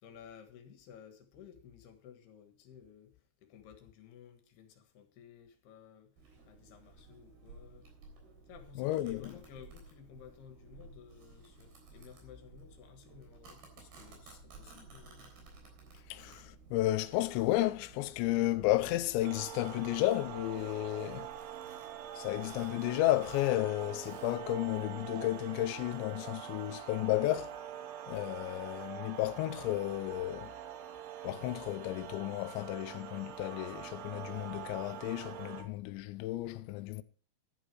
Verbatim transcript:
Dans la vraie vie, ça, ça pourrait être mis en place, genre, tu sais, euh, des combattants du monde qui viennent s'affronter, je sais pas, à des arts martiaux ou quoi. Tu sais, après, ça, Ouais, il y a mais- vraiment qui regroupe tous les combattants du monde, euh, sur, les meilleurs combattants du monde sur un seul même endroit. Parce que ce serait possible. Euh, je pense que ouais, hein. Je pense que bah après ça existe un peu déjà, mais ça existe un peu déjà. Après, euh, c'est pas comme le Budokai Tenkaichi dans le sens où c'est pas une bagarre. Euh, mais par contre, euh, par contre, t'as les tournois, enfin t'as les championnats, t'as les championnats du monde de karaté, championnats du monde de judo, championnats du monde.